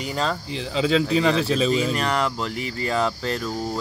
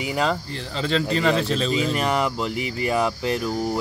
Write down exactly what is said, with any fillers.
Argentina से चले हुए हैं, बोलीविया, पेरू,